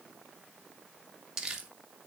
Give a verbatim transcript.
(no speech)